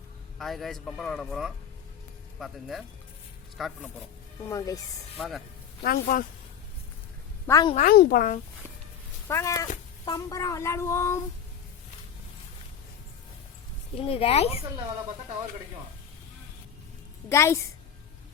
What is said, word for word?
Hi guys, பம்பரம் விளாட போகிறோம். பார்த்துங்க, ஸ்டார்ட் பண்ண போகிறோம். ஆமாம் கைஸ், வாங்க வாங்க போகலாம். வாங்க வாங்க போகலாம். வாங்க பம்பரம் விளாடுவோம். இருங்க கைஸ், வேலை பார்த்தா டவர் கிடைக்கும் கைஸ்.